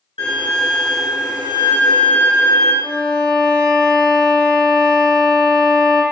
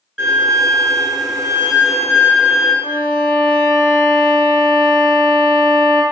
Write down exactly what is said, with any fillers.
(no speech)